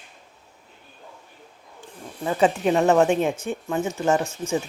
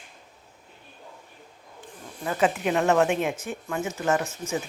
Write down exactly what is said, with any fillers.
கத்திரிக்காய் நல்லா வதங்கியாச்சு. மஞ்சள் தூள் அரை ஸ்பூன் சேர்த்து